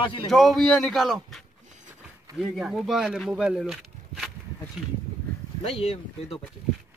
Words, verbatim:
जो भी है निकालो। ये क्या मोबाइल है, मोबाइल ले लो। अच्छी नहीं ये दे दो बच्चे।